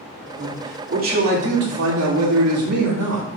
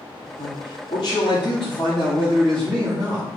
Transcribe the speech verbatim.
What shall I do to find out whether it is me or not?